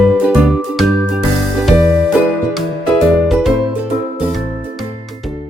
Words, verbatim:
(no speech)